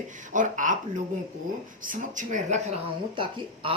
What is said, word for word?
और आप लोगों को समक्ष में रख रहा हूं ताकि आप